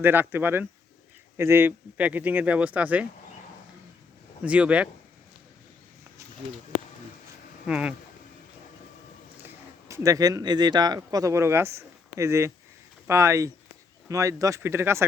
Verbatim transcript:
রাখতে পারেন। এই যে প্যাকেটিংয়ের ব্যবস্থা আছে, জিও ব্যাগ। হুম দেখেন এই যে এটা কত বড় গাছ, এই যে প্রায় নয় দশ ফিটের কাছাকাছি।